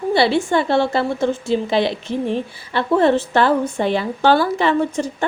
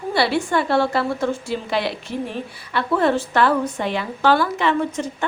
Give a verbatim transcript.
Aku nggak bisa kalau kamu terus diem kayak gini. Aku harus tahu sayang, tolong kamu cerita